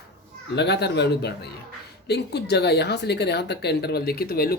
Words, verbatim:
लगातार वैल्यू बढ़ रही है, लेकिन कुछ जगह यहाँ से लेकर यहाँ तक का इंटरवल देखिए तो वैल्यू